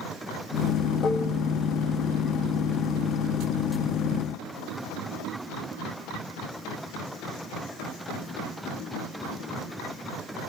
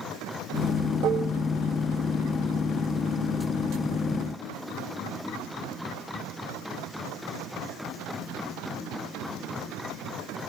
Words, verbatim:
(no speech)